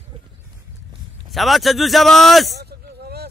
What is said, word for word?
शाबाश सज्जू शाबाश।